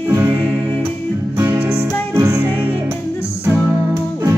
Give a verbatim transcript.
(no speech)